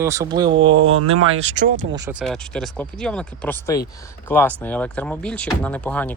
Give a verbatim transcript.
Особливо немає що, тому що це чотири склопідйомники, простий, класний електромобільчик на непоганій